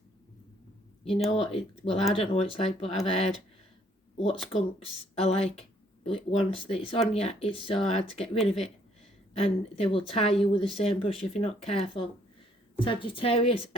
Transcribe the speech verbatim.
You know what it, well, I don't know what it's like, but I've heard what skunks are like. Once it's on you, it's so hard to get rid of it. And they will tie you with the same brush if you're not careful. Sagittarius,